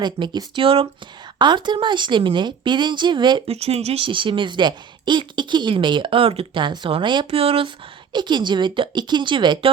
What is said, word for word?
etmek istiyorum. Artırma işlemini birinci ve üçüncü şişimizde ilk iki ilmeği ördükten sonra yapıyoruz. İkinci ve ikinci ve